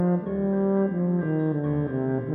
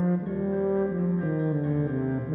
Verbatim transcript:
(no speech)